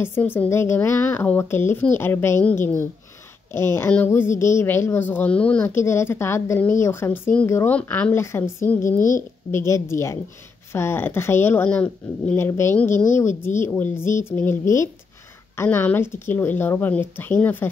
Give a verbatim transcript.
السمسم ده يا جماعه هو كلفني اربعين جنيه. آه انا جوزي جايب علبه صغنونه كده لا تتعدى المية وخمسين جرام، عامله خمسين جنيه بجد يعني. فتخيلوا انا من اربعين جنيه والدقيق والزيت من البيت انا عملت كيلو الا ربع من الطحينه.